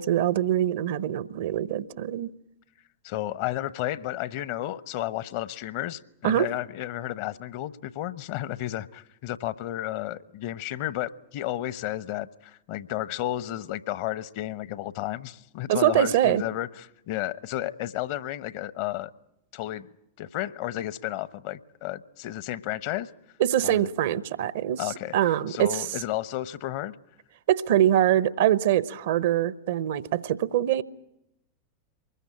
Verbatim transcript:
to Elden Ring, and I'm having a really good time. So I never played, but I do know. So I watch a lot of streamers. Uh-huh. Have you ever heard of Asmongold before? I don't know if he's a he's a popular uh, game streamer, but he always says that like Dark Souls is like the hardest game like of all time. It's That's what the they say. Ever. Yeah. So is Elden Ring like a uh, totally different, or is it like a spinoff of like uh, is it the same franchise? It's the same franchise. Okay. Um, so it's, is it also super hard? It's pretty hard. I would say it's harder than like a typical game.